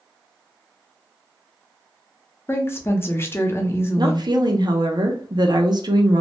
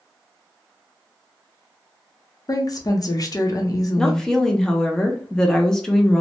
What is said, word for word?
Frank Spencer stirred Not uneasily. feeling, however, that I was doing wrong.